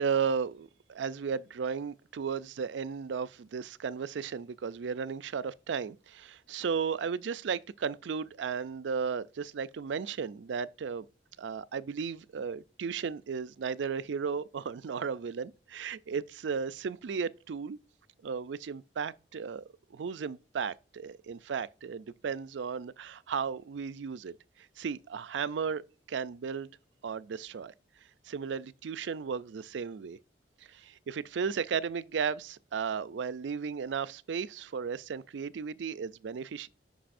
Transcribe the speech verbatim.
uh, as we are drawing towards the end of this conversation because we are running short of time. So I would just like to conclude and uh, just like to mention that uh, uh, I believe uh, tuition is neither a hero or nor a villain. It's uh, simply a tool uh, which impact uh, whose impact, uh, in fact, uh, depends on how we use it. See, a hammer can build or destroy. Similarly, tuition works the same way. If it fills academic gaps uh, while leaving enough space for rest and creativity, it's beneficial.